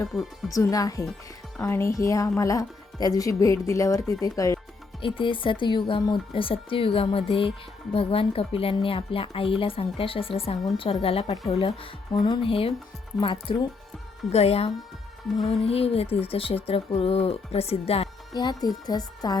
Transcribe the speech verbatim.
जुना आहे आणि हे आम्हाला त्या दिवशी भेट दिल्यावर तिथे कळ इथे सतयुगामो सत्ययुगामध्ये भगवान कपिलांनी आपल्या आईला संख्याशास्त्र सांगून स्वर्गाला पाठवलं, म्हणून हे मातृ गया म्हणूनही हे तीर्थक्षेत्र प्रसिद्ध आहे. या तीर्थस्थान